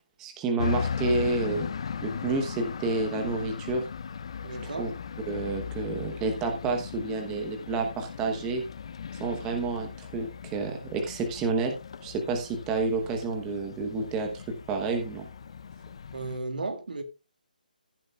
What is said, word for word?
Ce qui m'a marqué, heu, le plus, c'était la nourriture. Je D'accord. trouve que que les tapas ou bien les les plats partagés sont vraiment un truc, heu, exceptionnel. Je sais pas si tu as eu l'occasion de de goûter un truc pareil ou non? Heu, non, mais